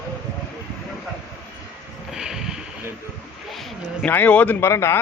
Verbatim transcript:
நான் ஓதுன்னு பரண்டா